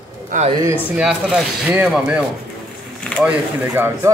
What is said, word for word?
Aê, cineasta da gema mesmo. Olha que legal. Então,